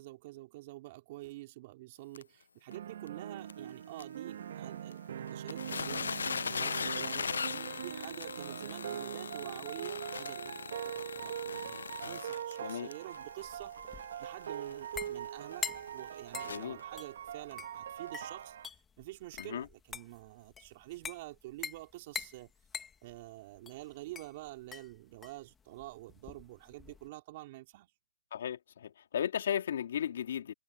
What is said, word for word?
كذا وكذا وكذا وبقى كويس وبقى بيصلّي، الحاجات دي كلّها يعني آه دي ه أنت شايفها دي حاجة كانت زمان لا توعوية حاجة أنصح شخص يعني غيرك بقصة لحد من من أهلك، ويعني لو جميل. حاجة فعلًا هتفيد الشخص ما فيش مشكلة، اهم. لكن ما تشرحليش بقى تقوليش بقى قصص آآ اللي هي الغريبة بقى اللي هي الجواز والطلاق والضرب والحاجات دي كلّها طبعًا ما ينفعش. صحيح، صحيح. طَب أنت شايف إن الجيل الجديد